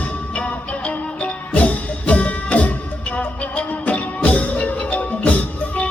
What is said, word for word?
(no speech)